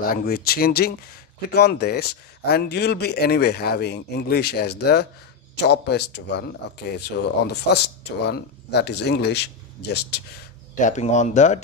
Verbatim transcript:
language changing. Click on this and you will be anyway having English as the toppest one. Okay, so on the first one, that is English, just tapping on that